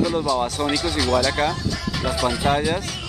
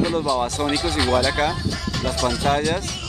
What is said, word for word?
Los babasónicos igual acá, las pantallas.